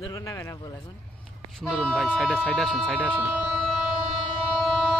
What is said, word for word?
সুন্দরবন নামে না বল এখন সুন্দরবন ভাই সাইডে সাইডে আসেন সাইডে আসেন